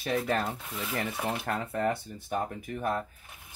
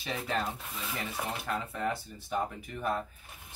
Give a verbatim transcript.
shade down. So again, it's going kind of fast and it's stopping too high.